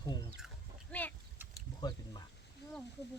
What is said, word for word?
พุงแม่บ่ค่อยเป็นหมากม่วงคือบ่